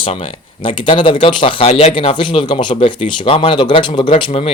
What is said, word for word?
να κοιτάνε τα δικά τους τα χάλια και να αφήσουν το δικό μας τον παίχτη ήσυχο. Άμα είναι τον κράξουμε, τον κράξουμε εμείς.